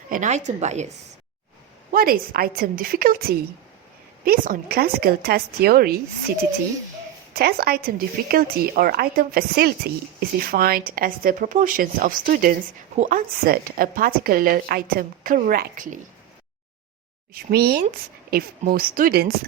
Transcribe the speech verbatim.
and item bias. What is item difficulty? Based on classical test theory, C T T, test item difficulty or item facility is defined as the proportions of students who answered a particular item correctly. Which means, if most students